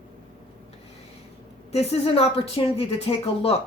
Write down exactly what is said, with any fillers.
This is an opportunity to take a look